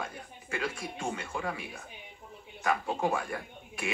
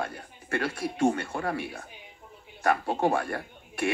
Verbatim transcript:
Vaya, pero es que tu mejor amiga tampoco vaya.